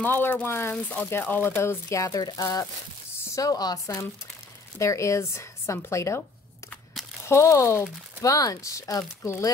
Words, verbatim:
smaller ones. I'll get all of those gathered up. So awesome. There is some Play-Doh. Whole bunch of glitter.